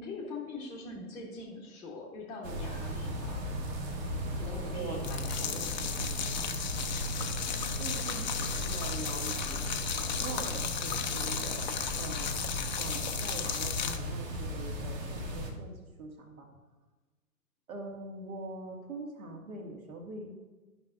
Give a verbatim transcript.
可以方便说说你最近所遇到的压力吗？我没有太大的，最近我有一些，因为我是一个呃呃在网络上面认识的一个电子书商吧。呃，我通常会有时候会